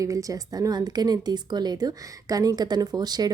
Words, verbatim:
Reveal చేస్తాను, అందుకే నేను తీసుకోలేదు. కానీ ఇంకా తను ఫోర్స్ చేయడం